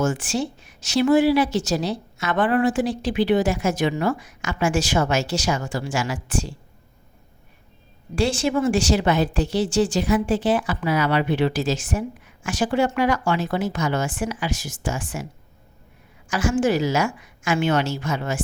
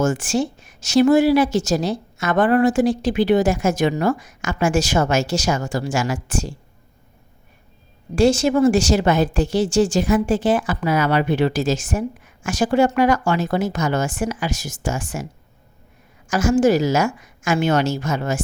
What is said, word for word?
বলছি শিমুরিনা কিচেনে আবারও নতুন একটি ভিডিও দেখার জন্য আপনাদের সবাইকে স্বাগতম জানাচ্ছি। দেশ এবং দেশের বাইরে থেকে যে যেখান থেকে আপনারা আমার ভিডিওটি দেখছেন, আশা করি আপনারা অনেক অনেক ভালো আছেন আর সুস্থ আছেন। আলহামদুলিল্লাহ, আমি অনেক ভালো আছি।